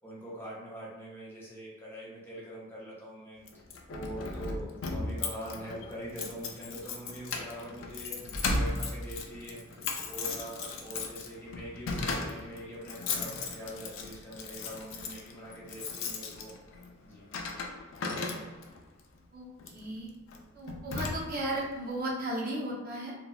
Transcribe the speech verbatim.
उनको काटने-वाटने में जैसे कढ़ाई में तेल गरम कर लेता हूँ मैं, और तो मम्मी का हाथ हेल्प कर ही देता हूँ उस टाइम पे, तो मम्मी बराबर मुझे बना के देती है। और और जैसे कि मैगी मैगी अपने याद हो जाती है, इस टाइम एक बार मम्मी मैगी बना के देती है मेरे को। जी। ओके, तो पोहा तो ख़ैर बहुत हेल्दी होता है।